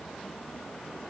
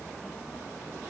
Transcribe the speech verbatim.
(no speech)